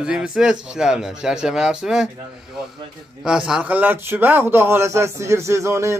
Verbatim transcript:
O'zingizsiz ishlar bilan charchamayapsizmi? Ha, salqinlar tushib, ha, xudo xolasa sigir sezoni